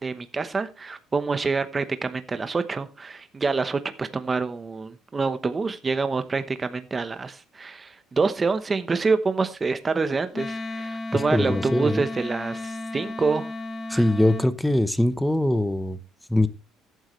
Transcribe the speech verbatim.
de mi casa, podemos llegar prácticamente a las ocho. Ya a las ocho pues tomar un, un autobús, llegamos prácticamente a las doce once, inclusive podemos estar desde antes, Sí, tomar el podría ser. autobús desde las cinco. Sí, yo creo que cinco,